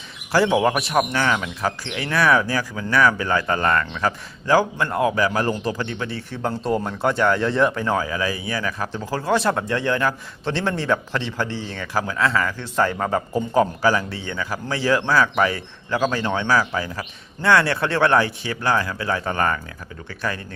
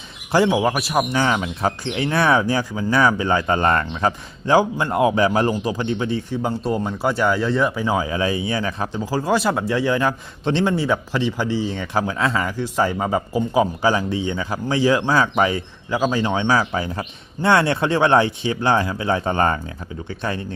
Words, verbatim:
เขาจะบอกว่าเขาชอบหน้ามันครับคือไอ้หน้าเนี่ยคือมันหน้าเป็นลายตารางนะครับแล้วมันออกแบบมาลงตัวพอดีพอดีคือบางตัวมันก็จะเยอะๆไปหน่อยอะไรอย่างเงี้ยนะครับแต่บางคนเขาก็ชอบแบบเยอะๆนะครับตัวนี้มันมีแบบพอดีพอดีไงครับเหมือนอาหารคือใส่มาแบบกลมกล่อมกำลังดีนะครับไม่เยอะมากไปแล้วก็ไม่น้อยมากไปนะครับหน้าเนี่ยเขาเรียกว่าลายเคปล่าครับเป็นลายตารางเนี่ยครับไปดูใกล้ๆนิดนึง